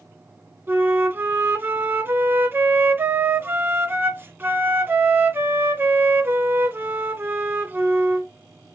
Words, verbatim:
(no speech)